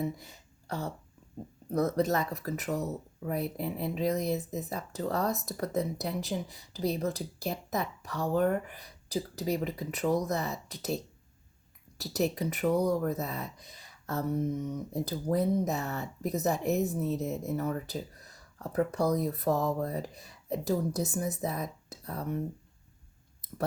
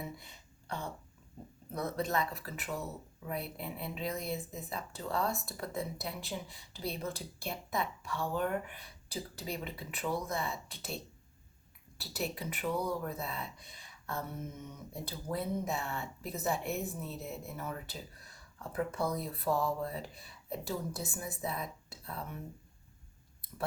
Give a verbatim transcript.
uh, with lack of control, right? And and really is, is up to us to put the intention to be able to get that power, to, to be able to control that, to take to take control over that, um, and to win that, because that is needed in order to uh, propel you forward. Don't dismiss that, um,